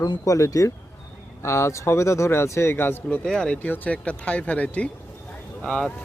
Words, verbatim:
দারুণ কোয়ালিটির ছবেদা ধরে আছে এই গাছগুলোতে। আর এটি হচ্ছে একটা থাই ভ্যারাইটি। আর